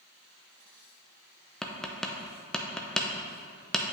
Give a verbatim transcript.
(no speech)